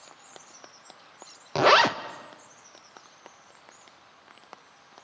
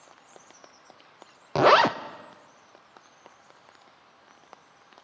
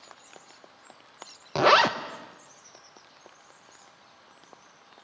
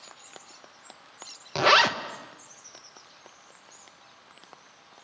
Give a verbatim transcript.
(no speech)